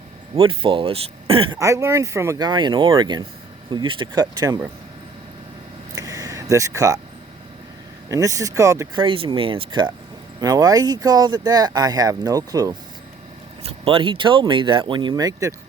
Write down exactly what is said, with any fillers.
wood fallers, I learned from a guy in Oregon who used to cut timber this cut. And this is called the crazy man's cut. Now why he called it that, I have no clue. But he told me that when you make the